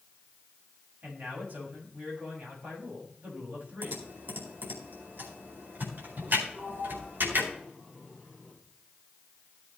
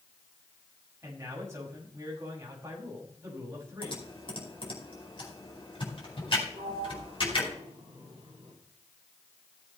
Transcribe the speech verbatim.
And now it's open. We are going out by rule, the rule of three.